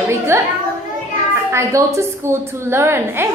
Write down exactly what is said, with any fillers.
Very good. I go to school to learn.